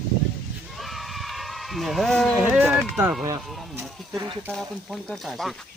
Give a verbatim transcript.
તાર ભાઈ નક્કી કર્યું છે તારા પણ ફોન કરતા હશે.